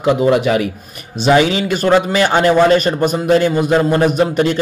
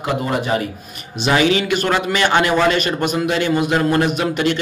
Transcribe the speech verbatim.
का दौरा जारी। ज़ायरीन की सूरत में आने वाले शरपसंदों ने मुनज़्ज़म तरीके